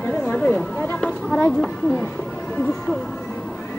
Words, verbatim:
Ada ya? Ada Harajuku.